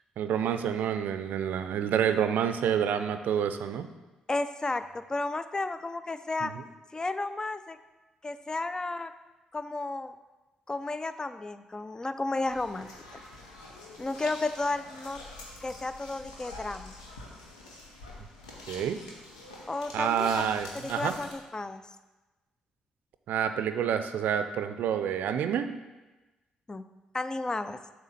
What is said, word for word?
El romance, ¿no? En el en la el dra el romance, drama, todo eso, ¿no? Exacto, pero más que nada como que sea, Ujú. si es romance, que se haga como comedia también, con una comedia romántica. No quiero que todo, no, que sea todo de que drama. Okey. O también Ay, películas ajá. animadas. Ah, películas, o sea, por ejemplo, ¿de anime? No, animadas.